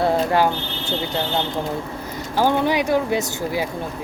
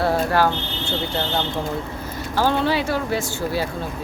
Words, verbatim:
রাম ছবিটা, রামকমল, আমার মনে হয় এটা ওর বেস্ট ছবি এখন অব্দি।